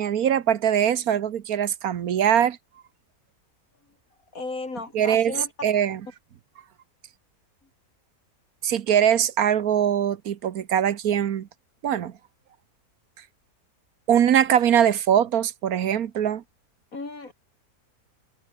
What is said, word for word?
añadir aparte de eso, algo que quieras cambiar. Eh, no, ¿Quieres, así eh, si quieres algo tipo que cada quien, bueno, una cabina de fotos, por ejemplo? me- mm,